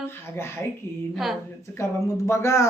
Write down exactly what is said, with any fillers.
अगं हाय की नवऱ्याचं करा मग बघा